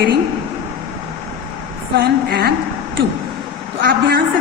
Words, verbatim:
fun and two। तो आप ध्यान से